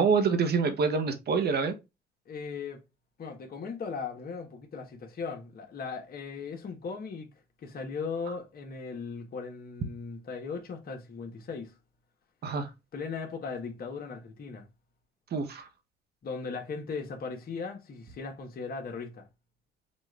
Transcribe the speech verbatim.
Oh, es lo que te iba a decir, ¿me puedes dar un spoiler? A ver. Eh, bueno, te comento la, primero un poquito la situación. La, la, eh, es un cómic que salió en el cuarenta y ocho hasta el cincuenta y seis, Ajá. plena época de dictadura en Argentina, Uf. donde la gente desaparecía si, si eras considerada terrorista.